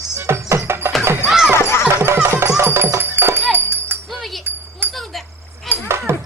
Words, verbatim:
பூமிக்கு முத்தம்